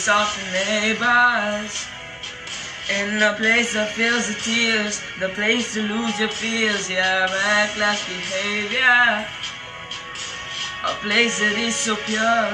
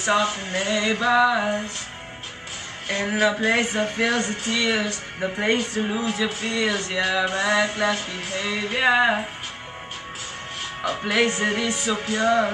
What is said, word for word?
Soft neighbors, in the place that feels the tears, the place to lose your fears, yeah, reckless behavior, a place that is so pure.